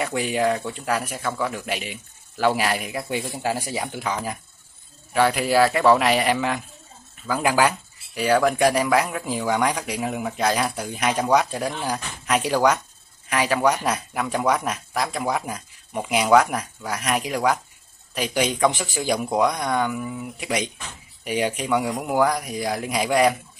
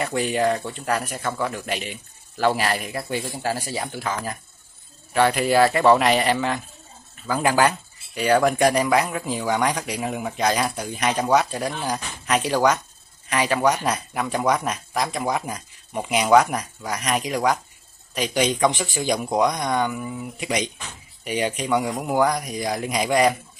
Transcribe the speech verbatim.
các quy của chúng ta nó sẽ không có được đầy điện. Lâu ngày thì các quy của chúng ta nó sẽ giảm tuổi thọ nha. Rồi thì cái bộ này em vẫn đang bán. Thì ở bên kênh em bán rất nhiều máy phát điện năng lượng mặt trời ha, từ hai trăm oát cho đến hai ki lô oát, hai trăm oát nè, năm trăm oát nè, tám trăm oát nè, một nghìn oát nè và hai ki lô oát. Thì tùy công suất sử dụng của thiết bị. Thì khi mọi người muốn mua thì liên hệ với em.